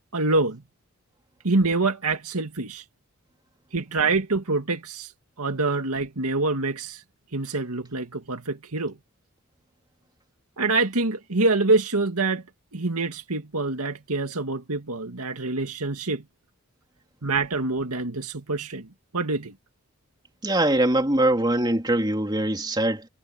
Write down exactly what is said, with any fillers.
alone. He never acts selfish. He tried to protect other like never makes himself look like a perfect hero. And I think he always shows that he needs people that cares about people, that relationship matter more than the super strength. What do you think? Yeah, I remember one interview where he said